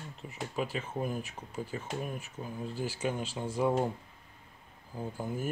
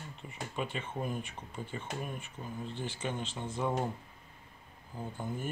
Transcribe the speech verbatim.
Вот уже потихонечку, потихонечку. Здесь, конечно, залом. Вот он есть.